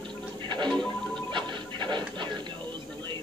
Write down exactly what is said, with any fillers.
Here goes the laser.